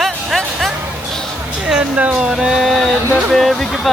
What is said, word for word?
എന്റെ മോനെ എന്റെ ബേബിക്ക്